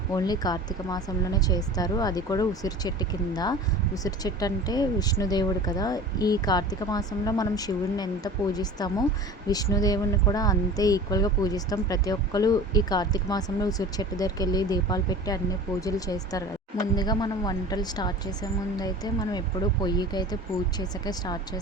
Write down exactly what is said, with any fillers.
Only Karthika మాసంలోనే చేస్తారు. అది కూడా ఉసిరి చెట్టు కింద. ఉసిరి చెట్టు అంటే విష్ణుదేవుడు కదా. ఈ కార్తీక మాసంలో మనం శివుడిని ఎంత పూజిస్తామో విష్ణుదేవుడిని కూడా అంతే ఈక్వల్గా పూజిస్తాం. ప్రతి ఒక్కరు ఈ కార్తీక మాసంలో ఉసిరి చెట్టు దగ్గరికి వెళ్ళి దీపాలు పెట్టి అన్ని పూజలు చేస్తారు కదా. ముందుగా మనం వంటలు స్టార్ట్ చేసే ముందు అయితే మనం ఎప్పుడు పొయ్యికి అయితే పూజ చేసాకే స్టార్ట్ చేస్తాం.